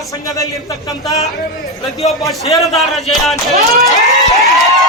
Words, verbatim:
ಸಂಘದಲ್ಲಿ ಇರ್ತಕ್ಕಂತ ಪ್ರತಿಯೊಬ್ಬ ಷೇರುದಾರರ ಜಯ ಅಂತ ಹೇಳಿ